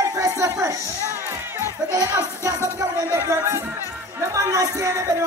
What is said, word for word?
Fresh, fresh. Okay, you have to get some down and make dirty. The man not staying in the bed.